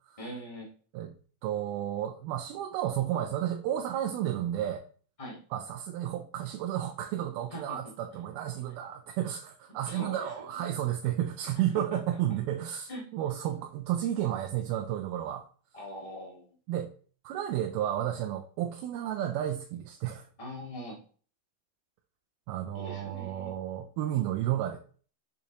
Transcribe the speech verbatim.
えええっと、まあ仕事はそこまでです。私、大阪に住んでるんで、はい。まあさすがに北海、仕事で北海道とか沖縄って言ったって、お前何しに行くんだって、遊びに行くんだろう、はい、そうですってしか言わないんで、もうそこ、栃木県までですね、一番遠いところは。ああ、で、プライベートは私、あの、沖縄が大好きでして、ああ、あいいですね。のー海の色がね。